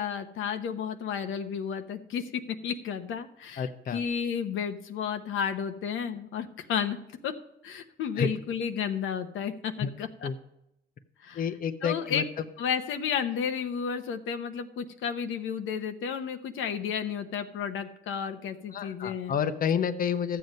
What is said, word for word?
था जो बहुत वायरल भी हुआ था। किसी ने लिखा था अच्छा। कि बेड्स बहुत हार्ड होते हैं और खाना तो बिल्कुल ही गंदा होता है यहाँ का। ए तो एग्ज़ैक्टली एक मतलब वैसे भी अंधे रिव्यूअर्स होते हैं, मतलब कुछ का भी रिव्यू दे देते हैं, उन्हें कुछ आइडिया नहीं होता है प्रोडक्ट का और कैसी हाँ, चीजें हाँ हैं। और कहीं न कहीं मुझे